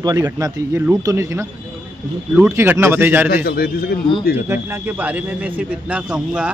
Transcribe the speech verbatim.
वाली घटना थी, ये लूट तो नहीं थी ना? लूट की घटना बताई जा रही थी। चल रही थी कि लूट की घटना के बारे में मैं सिर्फ इतना कहूँगा